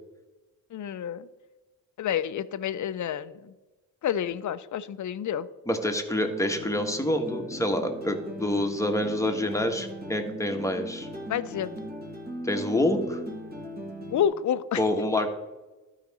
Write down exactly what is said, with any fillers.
Hum, bem, eu também eh, um bocadinho, gosto, gosto um bocadinho dele. Mas tens de escolher, tens de escolher um segundo, sei lá, dos Avengers originais, quem é que tens mais? Vai dizer. Tens o Hulk? Hulk, Hulk. Ou o Mark?